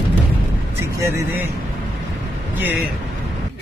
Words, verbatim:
Take care of it. Yeah.